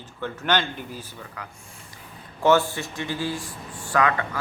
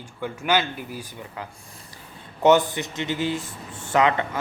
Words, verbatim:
equal to ninety degree इसी प्रकार cos sixty degree साठ